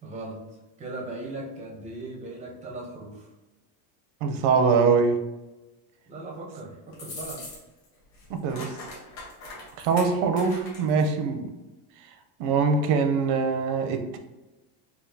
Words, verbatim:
غلط. كده باقي لك قد ايه؟ باقي لك ثلاث حروف. دي صعبة أوي. لا لا، فكر فكر بسرعة. خمس حروف ماشي. ممكن آه، الت